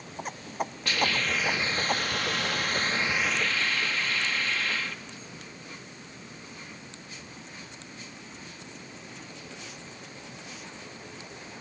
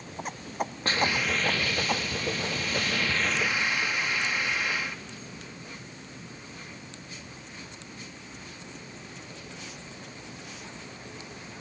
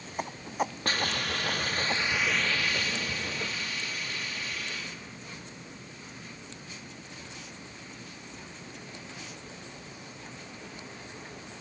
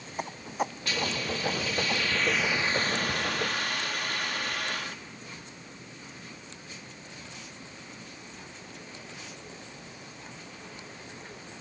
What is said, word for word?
(no speech)